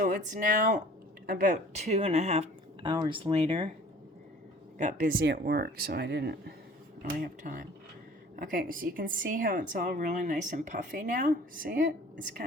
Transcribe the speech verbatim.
So it's now about two and a half hours later. Got busy at work, so I didn't really have time. Okay, so you can see how it's all really nice and puffy now. See it? It's kind of